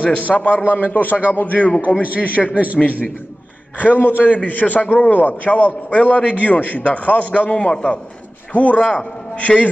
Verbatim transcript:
საპარლამენტო საგამოძიებო კომისიის შექმნის მიზნით. ხელმოწერების შესაგროვებლად ჩავალთ ყველა რეგიონში და ხალხს განვუმარტავთ თუ რა შეიძლება